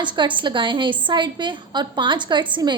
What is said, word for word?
पांच कट्स लगाए हैं इस साइड पे और पांच कट्स ही मैं